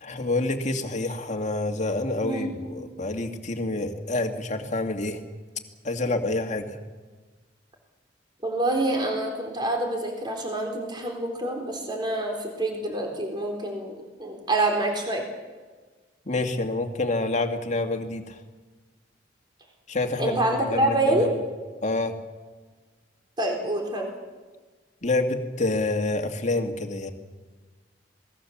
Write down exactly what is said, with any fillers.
بقول لك ايه صحيح، انا زهقان قوي مم. وبقالي كتير م- قاعد مش عارف اعمل ايه. عايز العب اي حاجه. والله انا كنت قاعده بذاكر عشان عندي امتحان بكره، بس انا في بريك دلوقتي. ممكن العب معاك شويه؟ ماشي، انا ممكن العبك لعبه جديده. شايف احنا انت لعبنا عندك قبل لعبه يعني؟ كده. اه. طيب قول ها. لعبه آه افلام كده يعني.